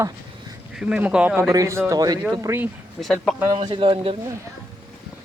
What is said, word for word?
May magkakapabarils tayo dito, pre. May salpak na naman si Langer na.